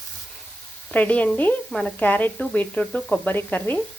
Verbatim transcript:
Ready అండి మన carrot beetroot కొబ్బరి కర్రీ.